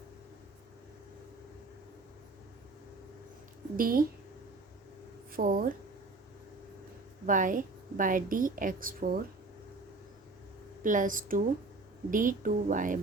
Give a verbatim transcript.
d four y by dx four plus two d two y